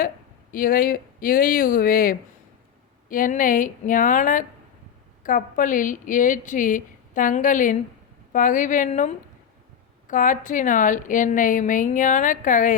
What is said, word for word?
இறை இறையுருவே, என்னை ஞான கப்பலில் ஏற்றி தங்களின் பரிவென்னும் காற்றினால் என்னை மெய்ஞான கரை